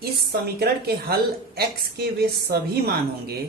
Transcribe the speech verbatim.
इस समीकरण के हल x के वे सभी मान होंगे